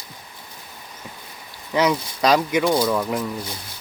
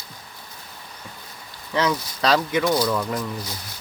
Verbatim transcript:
ย่างสามกิโลดอกหนึ่งอยู่